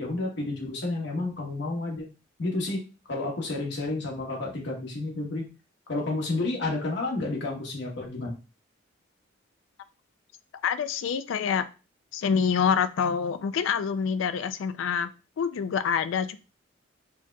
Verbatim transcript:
ya udah pilih jurusan yang emang kamu mau aja. Gitu sih kalau aku sharing-sharing sama kakak tingkat di sini, Febri. Kalau kamu sendiri ada kenalan nggak di kampusnya apa gimana? Ada sih kayak senior atau mungkin alumni dari S M A aku juga ada.